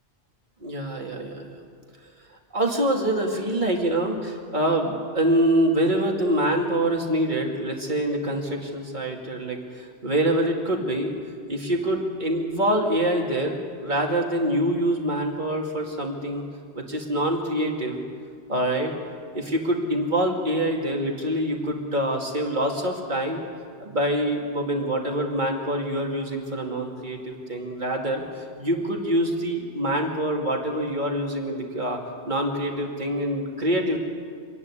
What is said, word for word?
Yeah, yeah, yeah, yeah. Also, Azid, I feel like, you know, uh, and wherever the manpower is needed, let's say in the construction site or like wherever it could be, if you could involve A I there rather than you use manpower for something which is non-creative, all right. If you could involve A I there, literally you could uh, save lots of time by, I mean, whatever manpower you are using for a non-creative thing. Rather, you could use the manpower whatever you are using in the uh, non-creative thing in creative